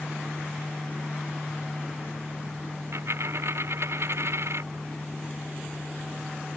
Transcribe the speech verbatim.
(no speech)